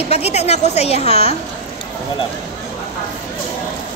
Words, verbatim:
Ipakita na ko sa iya ha. Wala.